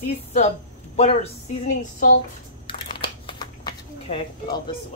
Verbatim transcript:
These uh, butter seasoning salt. Okay, put all this away.